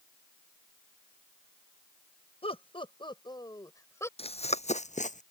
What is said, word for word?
(no speech)